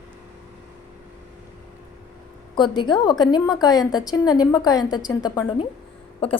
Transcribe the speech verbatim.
కొద్దిగా ఒక నిమ్మకాయ అంత చిన్న నిమ్మకాయ అంత చింతపండుని ఒక